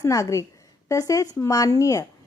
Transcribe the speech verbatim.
नागरिक तसेच माननीय